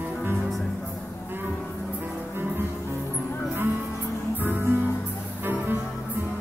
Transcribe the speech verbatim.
(no speech)